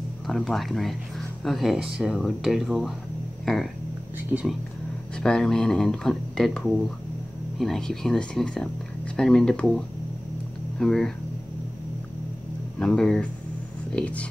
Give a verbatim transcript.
A lot of black and red. Okay, so Daredevil, or excuse me, Spider-Man and Deadpool. You know, I keep getting those two mixed up. Spider-Man, Deadpool. Number number eight.